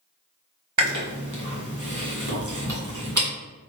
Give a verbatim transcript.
(no speech)